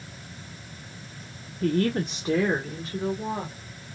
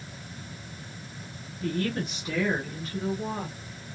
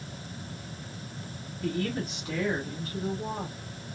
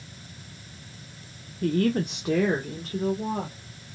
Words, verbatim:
He even stared into the water.